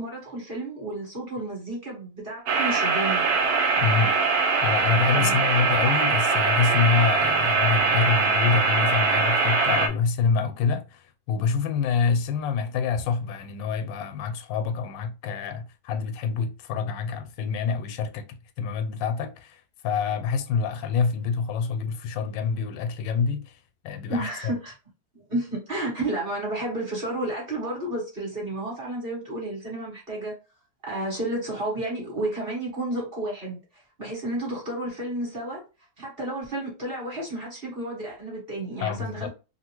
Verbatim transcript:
مرة ادخل فيلم والصوت والمزيكا بتاعته يشدوني. مم. انا أنا بحب السينما برضه قوي، بس بحس ان هو يعني محتاج مجهود، او مثلا معاك في حته او يروح السينما او كده. وبشوف ان السينما محتاجه صحبه، يعني ان هو يبقى معاك صحابك او معاك آه، حد بتحبه يتفرج معاك على الفيلم يعني، او يشاركك الاهتمامات بتاعتك. فبحس انه لا، خليها في البيت وخلاص، واجيب الفشار جنبي والاكل جنبي. آه، بيبقى احسن. لا، ما انا بحب الفشار والاكل برضو، بس في السينما هو فعلا زي ما بتقول، هي السينما محتاجه آه، شله صحاب يعني، وكمان يكون ذوقكم واحد، بحيث ان انتوا تختاروا الفيلم سوا. حتى لو الفيلم طلع وحش، ما حدش فيكم يقعد يأنب التاني. يعني اه مثلا دخلت بالظبط.